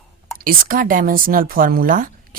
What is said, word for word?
इसका dimensional formula